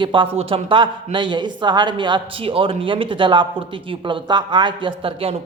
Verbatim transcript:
के पास वो क्षमता नहीं है। इस शहर में अच्छी और नियमित जल आपूर्ति की उपलब्धता आय के स्तर के अनुपात